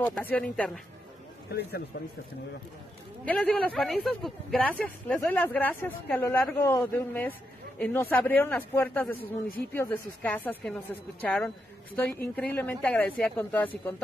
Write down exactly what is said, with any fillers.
Votación interna. ¿Qué le dicen a los panistas, senadora? ¿Qué les digo a los panistas? Pues gracias, les doy las gracias que a lo largo de un mes eh, nos abrieron las puertas de sus municipios, de sus casas, que nos escucharon. Estoy increíblemente agradecida con todas y con todos.